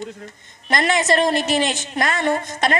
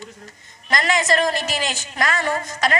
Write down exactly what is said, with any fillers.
ನನ್ನ ಹೆಸರು ನಿತಿನೇಶ್. ನಾನು ಕನ್ನಡ